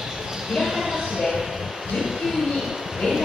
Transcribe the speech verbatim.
枚方市で準急に連絡